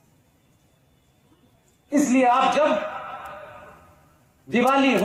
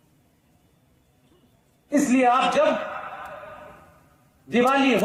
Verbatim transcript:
इसलिए आप जब दिवाली